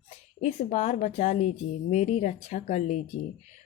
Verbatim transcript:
इस बार बचा लीजिए, मेरी रक्षा कर लीजिए।